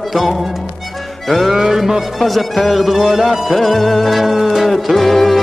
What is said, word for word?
Elle m'a fait perdre la tête.